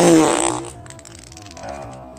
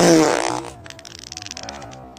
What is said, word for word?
(no speech)